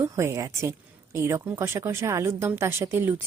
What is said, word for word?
হয়ে গেছে। এইরকম কষা কষা আলুর দম, তার সাথে লুচি